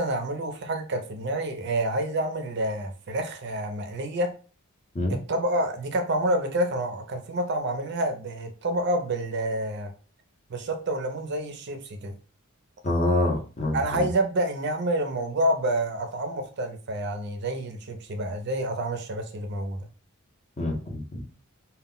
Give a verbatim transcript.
انا اعمله في حاجه كانت في دماغي، آه عايز اعمل آه فراخ آه مقليه. مم. الطبقه دي كانت معموله قبل كده، كان كان في مطعم عاملها بالطبقه بال آه، بالشطه والليمون زي الشيبسي كده. اه انا عايز اه ابدا اني اعمل الموضوع باطعام مختلفه، يعني زي الشيبسي بقى، زي اطعام الشباسي اللي موجوده. اه